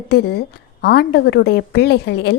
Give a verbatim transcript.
ஆண்டவருடைய பிள்ளைகள்